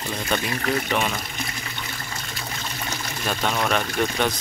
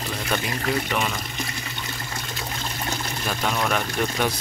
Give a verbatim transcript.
Ela já tá bem verdona. Já tá no horário de eu trazer.